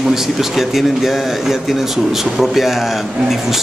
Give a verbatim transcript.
Municipios que ya tienen, ya, ya tienen su, su propia difusión.